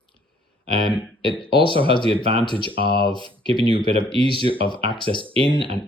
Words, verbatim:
Um, it also has the advantage of giving you a bit of ease of access in and